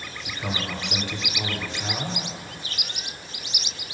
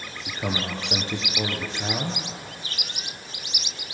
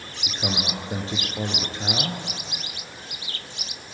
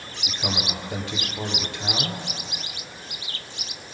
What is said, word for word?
Become authentic for the cow.